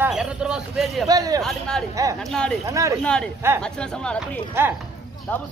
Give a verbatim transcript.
இருநூறு ரூபாய் சுபேஜி நாடு நாடு நன்னாடு நன்னாடு மச்சன சமனாடு அப்படி